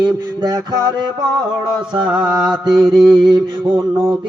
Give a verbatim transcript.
দেখার বড় সাতিরি ও নবী